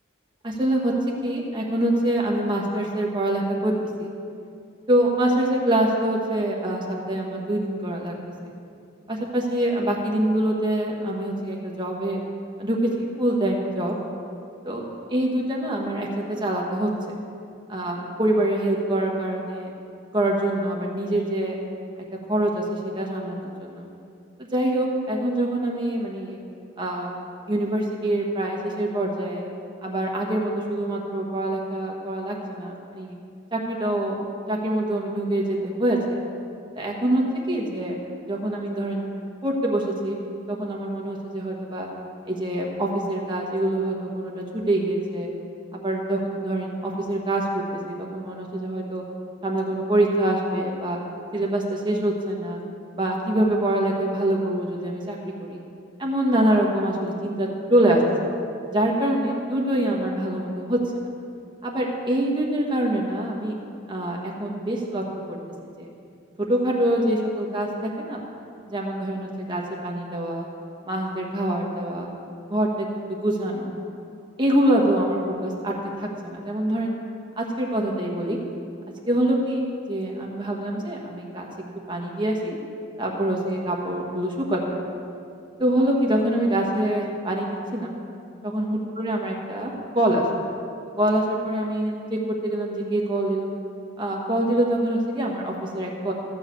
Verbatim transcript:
আসলে হচ্ছে কি, এখন হচ্ছে আমি মাস্টার্স এর পড়ালেখা করতেছি। তো মাস্টার্স এর ক্লাস তো হচ্ছে আ সপ্তাহে আমার দুই দিন করা লাগতেছে। পাশাপাশি বাকি দিনগুলোতে আমি হচ্ছে গিয়ে একটা জবে ঢুকেছি, ফুল টাইম জব। তো এই দুই টা না আমার একসাথে চালাতে হচ্ছে। আ পরিবারের হেল্প করার কারণে করার জন্য আবার নিজের যে একটা খরচ আছে সেটা সামলানোর জন্য। তো যাই হোক, এখন যখন আমি মানে আ ইউনিভার্সিটির প্রায় শেষের পর্যায়ে, আবার আগের মতো শুধুমাত্র পড়ালেখা করা লাগছে না। মানে চাকরিটাও চাকরির মধ্যেও আমি ডুবে যেতে হয়েছে। তো এখন হচ্ছে কি যে, যখন আমি ধরেন পড়তে বসেছি, তখন আমার মনে হচ্ছে যে হয়তোবা এই যে অফিসের কাজ এগুলো হয়তো পুরোটা ছুটে গিয়েছে। আবার যখন ধরেন অফিসের কাজ করতেছি, তখন মনে হচ্ছে যে হয়তো সামনে কোনো পরীক্ষা আসবে বা সিলেবাসটা শেষ হচ্ছে না, বা কিভাবে পড়ালেখা ভালো করব যদি আমি চাকরি করি। এমন নানা রকম আসলে চিন্তা চলে আসছে। যার কারণে দুটোই আমার ভালোমতো হচ্ছে না। আবার এই দুই টার কারণে না আমি আ এখন বেশ লক্ষ্য করতেছি যে, ছোটখাটো যে সকল কাজ থাকে না? যেমন ধরেন হচ্ছে গাছে পানি দেওয়া, মাছদের খাবার দেওয়া, ঘরটাকে একটু গুছানো, এগুলোতেও আমার ফোকাস আটকে থাকছে না। যেমন ধরেন আজকের কথাটাই বলি। আজকে হলো কি যে, আমি ভাবলাম যে আমি গাছে একটু পানি দিয়ে আসি। তারপর হচ্ছে কাপড়গুলো শুকাতে হবে। তো হলো কি, যখন আমি গাছে পানি দিচ্ছিলাম, তখন হুট করে আমার একটা কল আসলো। কল আসার পরে আমি চেক করতে গেলাম যে কে কল দিল। আ কল দিল তখন হচ্ছে কি আমার অফিসের এক কলিগ।